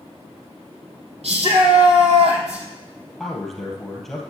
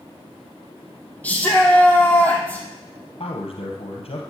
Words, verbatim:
Shit! Powers therefore adjust